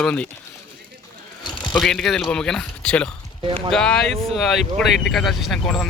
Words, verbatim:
ఉంది. ఓకే ఇంటికి వెళ్ళిపోము ఓకేనా. చలో గాయ్స్, ఇప్పుడు ఇంటికి వచ్చేసినాం. కొండ